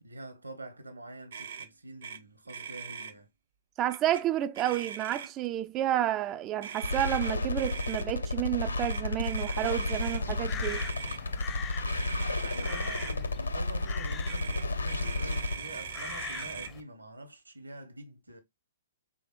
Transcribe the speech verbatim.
ليها طابع كده معين في التمثيل الخاص بيها هي يعني. بس حاساها كبرت قوي، ما عادش فيها يعني، حاساها لما كبرت ما بقتش منها بتاعت زمان وحلاوة زمان والحاجات دي. ايوه ممكن ممكن يكون الحاجات دي، بس هي افلامها كلها قديمه، معرفش ليها جديد